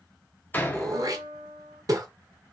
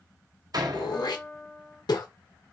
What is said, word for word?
(no speech)